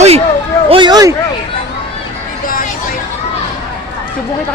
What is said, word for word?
Uy! Uy! Uy! Subukin kita